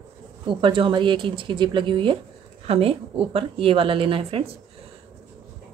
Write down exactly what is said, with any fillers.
ऊपर जो हमारी एक इंच की जिप लगी हुई है, हमें ऊपर ये वाला लेना है फ्रेंड्स।